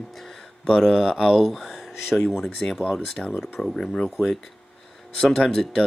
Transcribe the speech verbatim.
But uh, I'll show you one example. I'll just download a program real quick. Sometimes it does